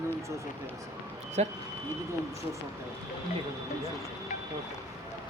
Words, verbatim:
Sir ಇದಕ್ಕೆ ಒಂದು source ಹೋಗ್ತಾ ಇದೆ. ಓಕೆ.